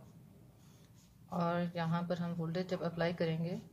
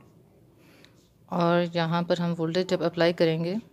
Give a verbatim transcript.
और यहाँ पर हम वोल्टेज जब अप्लाई करेंगे